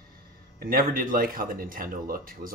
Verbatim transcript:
I never did like how the Nintendo looked. It was